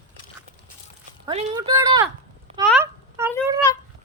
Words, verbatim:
ഓളി ഇങ്ങോട്ട് വാടാ. ആ അറിഞ്ഞൂടാ.